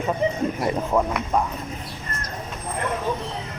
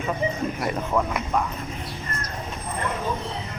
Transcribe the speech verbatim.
ครับถ่ายละครน้ำป่า